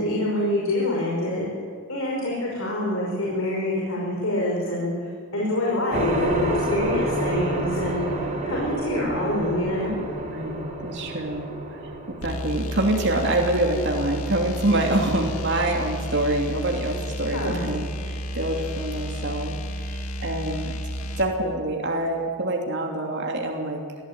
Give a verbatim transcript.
even when you do land it, you know, take your time with getting married and having kids and enjoy life and experience things and come into your own, you know? Right, that's true. Exactly. Coming to your own. I really like that line. Coming to my own, my own story, nobody else's story, but Yeah. kind of build it for myself. And definitely, I feel like now though, I am like